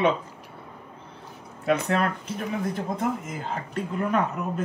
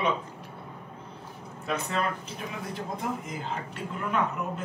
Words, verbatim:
Calcium কি জন্য দিচ্ছে? প্রথম এই হাড্ডিগুলো না আরো